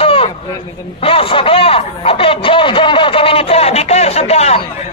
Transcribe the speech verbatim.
या सगळ्या आपले जल जंगल जमिनीचा अधिकार सुद्धा